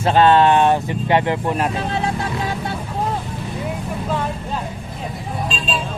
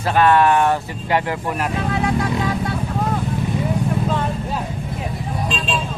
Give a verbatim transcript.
Saka subscriber po natin.